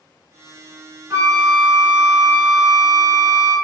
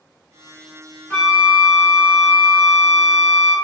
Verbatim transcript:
(no speech)